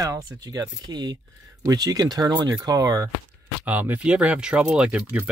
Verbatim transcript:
now, since you got the key, which you can turn on your car, um, if you ever have trouble, like the, your